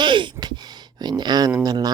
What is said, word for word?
When out on the line.